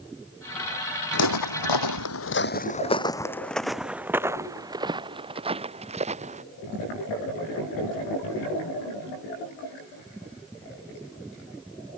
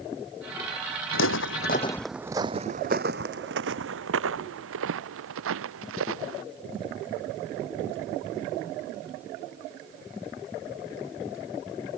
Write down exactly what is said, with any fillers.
(no speech)